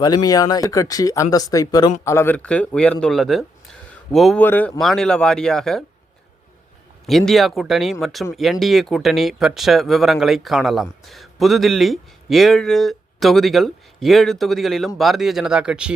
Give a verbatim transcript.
வலிமையான கட்சி அந்தஸ்தை பெறும் அளவிற்கு உயர்ந்துள்ளது. ஒவ்வொரு மாநில வாரியாக இந்தியா கூட்டணி மற்றும் என்டிஏ கூட்டணி பெற்ற விவரங்களை காணலாம். புதுதில்லி ஏழு தொகுதிகள் ஏழு தொகுதிகளிலும் பாரதிய ஜனதா கட்சி